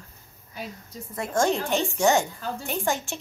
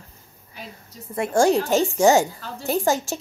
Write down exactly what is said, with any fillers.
I just, it's like, oh, you taste good. Tastes like chicken.